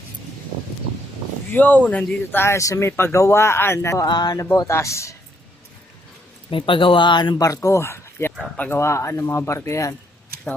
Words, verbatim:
Yo, nandito tayo sa may pagawaan na uh, nabotas. May pagawaan ng barko. Yan, pagawaan ng mga barko yan. So,